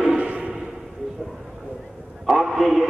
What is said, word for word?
आपने ये